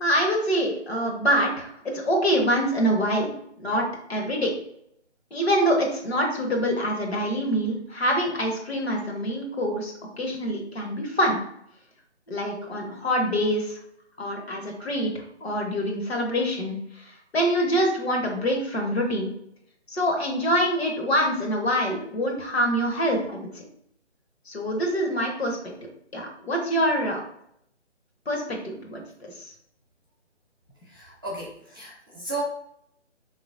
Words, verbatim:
Uh, I would say, uh, but it's okay once in a while, not every day. Even though it's not suitable as a daily meal, having ice cream as the main course occasionally can be fun, like on hot days, or as a treat, or during celebration, when you just want a break from routine. So, enjoying it once in a while won't harm your health, I would say. So, this is my perspective. Yeah, what's your uh, perspective towards this? Okay. So